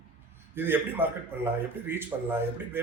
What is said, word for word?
இது எப்படி மார்க்கெட் பண்ணலாம், எப்படி ரீச் பண்ணலாம், எப்படி